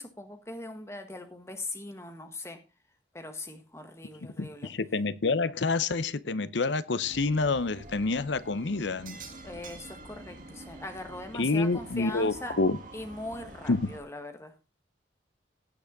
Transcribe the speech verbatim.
supongo que es de, un, de algún vecino, no sé, pero sí, horrible, horrible. Se te metió a la casa y se te metió a la cocina donde tenías la comida. Eso es correcto, o sea, agarró Qué demasiada confianza loco. y muy rápido, la verdad.